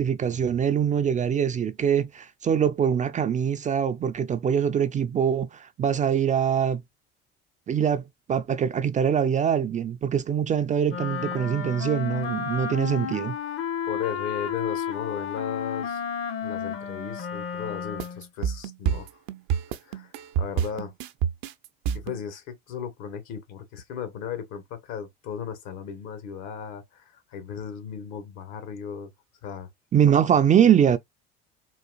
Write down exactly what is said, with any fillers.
justificación el uno llegar y decir que solo por una camisa o porque tú apoyas a otro equipo vas a ir a ir a, a, a- a quitarle la vida a alguien, porque es que mucha gente va directamente con esa intención, no, no tiene sentido. Por eso, y hay veces uno lo ve en las, en las entrevistas y cosas así, entonces pues no, la verdad. Y pues sí, es que solo por un equipo, porque es que uno se pone a ver y por ejemplo acá todos son hasta en la misma ciudad, hay veces los mismos barrios, o sea, Misma no, familia,